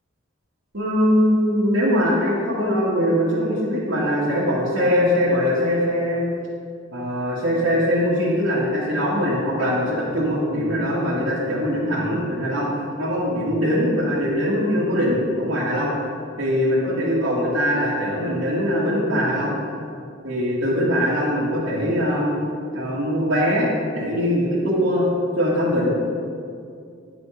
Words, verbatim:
Ừm, nếu mà anh không lo về mình sử dụng xe buýt mà là sẽ gọi xe xe gọi là xe xe ờ, xe xe xe limousine, tức là người ta sẽ đón mình hoặc là mình sẽ tập trung ở một điểm nào đó và người ta sẽ chở mình đến thẳng Vịnh Hạ Long. Nó có một điểm đến ờ, điểm đến giống như cố định ở ngoài Hạ Long, thì mình có thể yêu cầu người ta là chở mình đến ờ, bến phà Hạ Long. Thì từ bến phà Hạ Long mình có thể ờ, ờ, mua vé để đi những cái tour cho thăm vịnh.